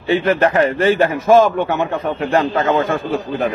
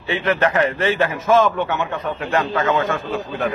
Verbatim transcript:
এইটা দেখায় যে এই দেখেন সব লোক আমার কাছে আছে, দেন টাকা পয়সা সুযোগ সুবিধা।